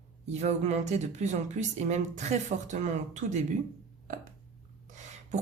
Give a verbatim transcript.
il va augmenter de plus en plus et même très fortement au tout début. Hop.